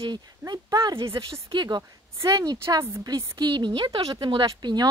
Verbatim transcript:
najbardziej ze wszystkiego ceni czas z bliskimi. Nie to, że ty mu dasz pieniądze,